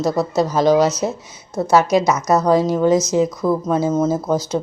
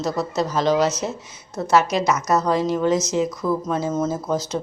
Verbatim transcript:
করতে ভালোবাসে, তো তাকে ডাকা হয়নি বলে সে খুব মানে মনে কষ্ট